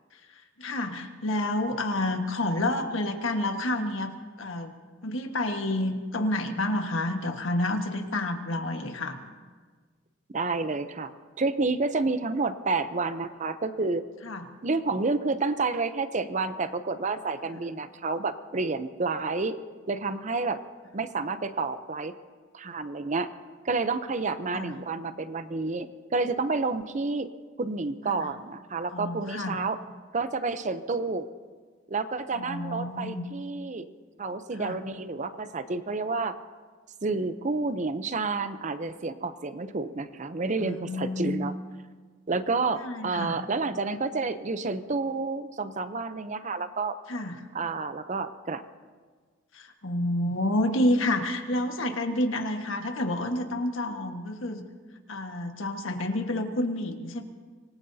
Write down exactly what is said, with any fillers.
ค่ะแล้วอ่าขอเลิกเลยแล้วกันแล้วคราวเนี้ยเอ่อคุณพี่ไปตรงไหนบ้างเหรอคะเดี๋ยวคราวหน้าเอาจะได้ตามรอยเลยค่ะได้เลยค่ะทริปนี้ก็จะมีทั้งหมดแปดวันนะคะก็คือค่ะเรื่องของเรื่องคือตั้งใจไว้แค่เจ็ดวันแต่ปรากฏว่าสายการบินนะเขาแบบเปลี่ยนไฟลท์เลยทำให้แบบไม่สามารถไปต่อไฟลท์ทันอะไรเงี้ยก็เลยต้องขยับมาหนึ่งวันค่ะมาเป็นวันนี้ก็เลยจะต้องไปลงที่คุณหมิงก่อนนะคะแล้วอ๋อก็พรุ่งนี้ค่ะเช้าก็จะไปเฉิงตูแล้วก็จะอ๋นั่งรถไปอที่เขาซิดารณีค่ะหรือว่าภาษาจีนเขาเรียกว่า สื่อกู้เหนียงชานอาจจะเสียงออกเสียงไม่ถูกนะคะไม่ได้อืเรียนภาษาจีนเนาะมแล้วก็ได้เอ่ค่ะอแล้วหลังจากนั้นก็จะอยู่เฉิงตูสองสามวันอะไรเงี้ยค่ะแล้วก็ค่ะอ่าแล้วก็กลับอ๋อดีค่ะแล้วสายการบินอะไรคะถ้าเกิดว่าอ้นจะต้องจองก็คือเอ่อจองสายการบินไปลงคุณหมิงใช่ไหม